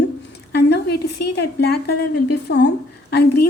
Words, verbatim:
and now we have to see that black color will be formed and green